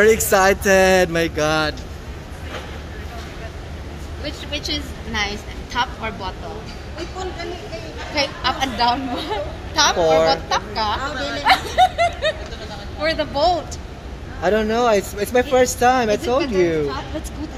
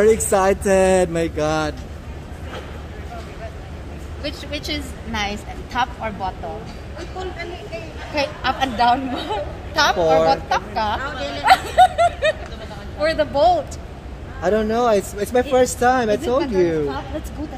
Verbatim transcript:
Very excited, my God. Which which is nice, top or bottom? Okay, up and down. Top For... or bottom ka? For the boat. I don't know. It's it's my first time. I told you. Let's go.